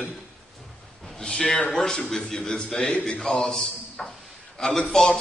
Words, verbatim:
to share worship with you this day because I look forward to